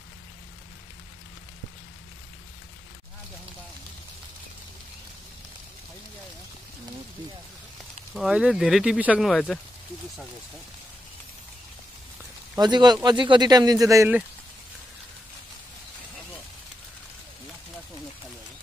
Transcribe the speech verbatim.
अहिले धेरै टिपिसक्नु भएछ। अझै अझै कति टाइम दिन्छ दाइ यसले?